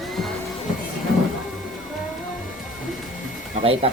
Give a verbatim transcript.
Okay, tapos